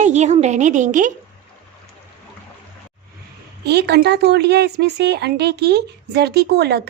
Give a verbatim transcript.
ये हम रहने देंगे। एक अंडा तोड़ लिया, इसमें से अंडे की जर्दी को अलग